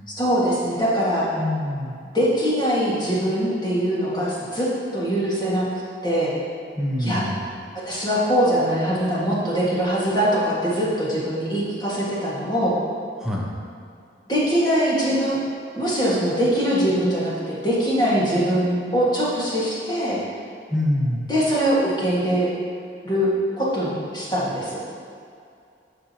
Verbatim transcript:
そうですね。だから、うん、できない自分っていうのがずっと許せなくて、ういや、ん。私はこうじゃないはずだ、もっとできるはずだとかってずっと自分に言い聞かせてたのを、はい。できない自分、むしろそのできる自分じゃなくて、できない自分を直視して、うん。で、それを受け入れることにしたんです。